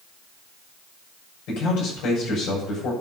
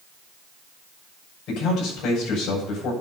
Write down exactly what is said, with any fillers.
The Countess placed herself before